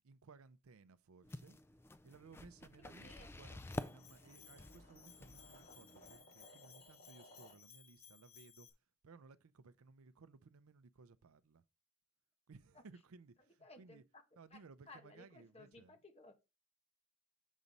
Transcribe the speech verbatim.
in quarantena forse, io l'avevo messa nella lista in quarantena, ma in questo momento non mi ricordo perché, quindi ogni tanto io scorro la mia lista, la vedo, però non la clicco perché non mi ricordo più nemmeno di cosa parla. Quindi, quindi no, dimmelo perché magari invece... simpatico